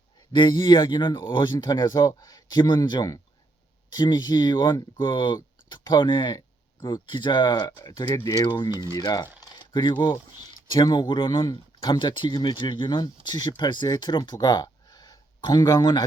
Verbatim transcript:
네, 이 이야기는 워싱턴에서 김은중, 김희원 그 특파원의 그 기자들의 내용입니다. 그리고 제목으로는 감자튀김을 즐기는 칠십팔 세의 트럼프가 건강은